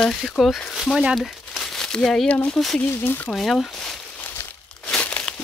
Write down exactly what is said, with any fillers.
ela ficou molhada. E aí eu não consegui vir com ela.